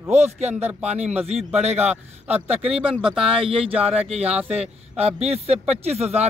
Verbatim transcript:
रोज़ के अंदर पानी मज़ीद बढ़ेगा। तकरीबन बताया यही जा रहा है कि यहाँ से बीस से पच्चीस हज़ार